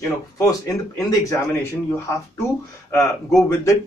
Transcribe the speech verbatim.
you know, first in the in the examination, you have to uh, go with the